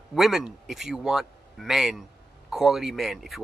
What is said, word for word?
Women, if you want men, quality men, if you